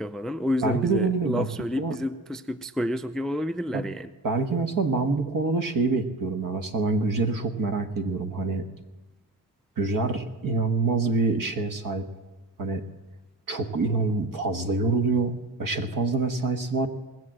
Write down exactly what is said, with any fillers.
kafadan. O yüzden Belki de bize benim laf olacak söyleyip ama bizi psiko- psikolojiye sokuyor olabilirler ya yani. belki mesela ben bu konuda şeyi bekliyorum ya. Mesela ben Güzer'i çok merak ediyorum. Hani Güzer inanılmaz bir şeye sahip. Hani çok inanılmaz fazla yoruluyor. Aşırı fazla mesaisi var.